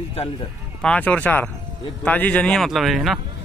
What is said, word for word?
चार लीटर पाँच और चार ताजी जनी है मतलब है ना।